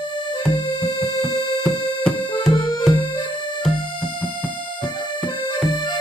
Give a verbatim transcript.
(no speech)